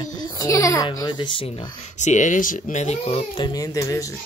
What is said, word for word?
un nuevo destino. Si eres médico, también debes